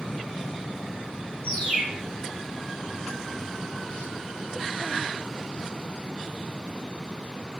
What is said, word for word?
(no speech)